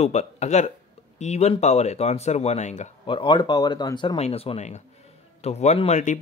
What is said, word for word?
ऊपर अगर even power है तो आंसर वन आएगा और ऑड पावर है तो आंसर माइनस वन आएगा। तो वन मल्टीप्लाई